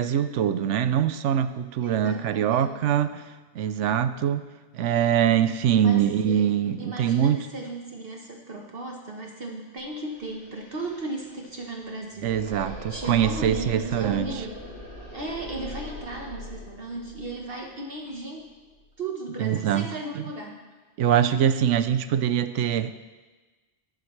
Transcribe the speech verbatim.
Brasil todo, né? Não só na cultura carioca, exato. É, enfim, Mas e, e tem imagina que muito. se a gente seguir essa proposta, vai ser um tem que ter para todo turista que estiver no Brasil. Exato, Chegou conhecer esse bonito, restaurante. florido. É, ele vai entrar no nosso restaurante e ele vai imergir em tudo do Brasil, sem Exato. sair do lugar. Eu acho que assim, a gente poderia ter